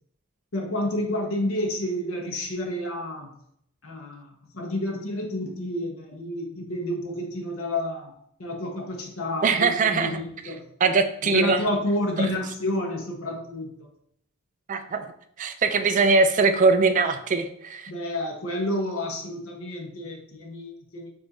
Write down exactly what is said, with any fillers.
Per quanto riguarda invece il riuscire a, a far divertire tutti, beh, lì dipende un pochettino dalla, dalla tua capacità adattiva, dalla tua coordinazione soprattutto. Perché bisogna essere coordinati. Beh, quello assolutamente, tieni, tieni